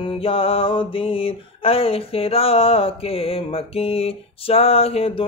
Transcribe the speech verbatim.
यादीन ऐ खिरा के मकी शाहिद